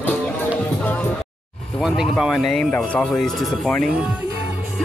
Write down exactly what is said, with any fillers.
The one thing about my name that was always disappointing